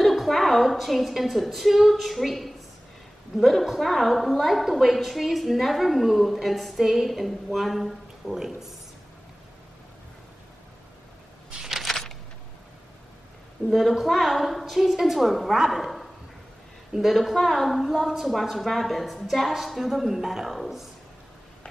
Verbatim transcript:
Little Cloud changed into two trees. Little Cloud liked the way trees never moved and stayed in one place. Little Cloud changed into a rabbit. Little Cloud loved to watch rabbits dash through the meadows.